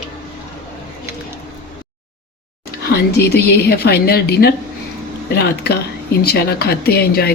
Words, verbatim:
हाँ जी, तो ये है फाइनल डिनर रात का। इंशाल्लाह खाते हैं, एंजॉय